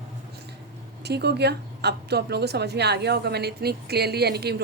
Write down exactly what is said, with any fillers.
ठीक हो गया। अब तो आप लोगों को समझ में आ गया होगा, मैंने इतनी क्लियरली यानी कि